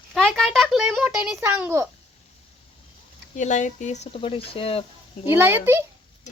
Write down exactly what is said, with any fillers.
काय काय टाकलंय मोठ्याने सांग. हिला येते सुटबडीशेप. हिला येते